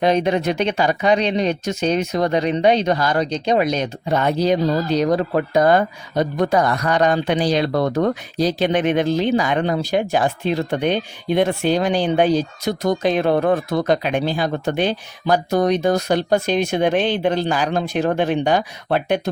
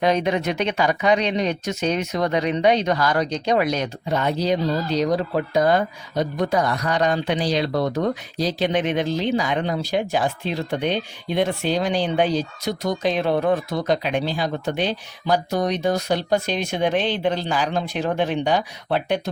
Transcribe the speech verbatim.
ಇದರ ಜೊತೆಗೆ ತರಕಾರಿಯನ್ನು ಹೆಚ್ಚು ಸೇವಿಸುವುದರಿಂದ ಇದು ಆರೋಗ್ಯಕ್ಕೆ ಒಳ್ಳೆಯದು. ರಾಗಿಯನ್ನು ದೇವರು ಕೊಟ್ಟ ಅದ್ಭುತ ಆಹಾರ ಅಂತಲೇ ಹೇಳ್ಬೋದು. ಏಕೆಂದರೆ ಇದರಲ್ಲಿ ನಾರಿನಾಂಶ ಜಾಸ್ತಿ ಇರುತ್ತದೆ. ಇದರ ಸೇವನೆಯಿಂದ ಹೆಚ್ಚು ತೂಕ ಇರೋರು ಅವ್ರ ತೂಕ ಕಡಿಮೆ ಆಗುತ್ತದೆ. ಮತ್ತು ಇದು ಸ್ವಲ್ಪ ಸೇವಿಸಿದರೆ ಇದರಲ್ಲಿ ನಾರಿನಾಂಶ ಇರೋದರಿಂದ ಹೊಟ್ಟೆ